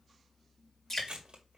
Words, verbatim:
(no speech)